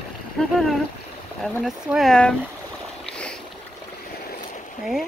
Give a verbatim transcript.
Having a swim. Hey?